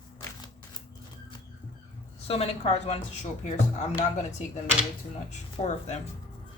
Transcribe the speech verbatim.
So many cards wanted to show up here, so I'm not going to take them away too much. Four of them.